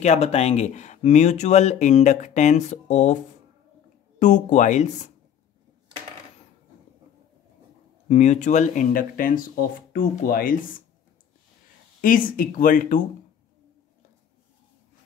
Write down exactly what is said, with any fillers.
क्या बताएंगे, mutual inductance of two coils, mutual inductance of two coils is equal to